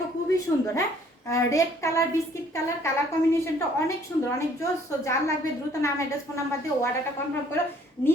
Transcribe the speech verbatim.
খুবই সুন্দর। হ্যাঁ, red colour, biscuit colour, colour কম্বিনেশনটা অনেক সুন্দর, অনেক জোস। সো যার লাগবে দ্রুত নাম, অ্যাড্রেস, ফোন নাম্বার দিয়ে অর্ডারটা কনফার্ম করো।